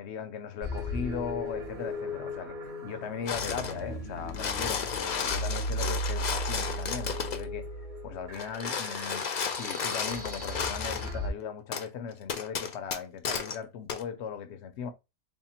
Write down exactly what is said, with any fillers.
me digan que no se lo he cogido, etcétera, etcétera. O sea, que yo también he ido a terapia, ¿eh? O sea, me refiero, yo también sé lo que es el paciente también, porque que, pues al final, sí, tú también como profesional necesitas ayuda muchas veces en el sentido de que para intentar liberarte un poco de todo lo que tienes encima.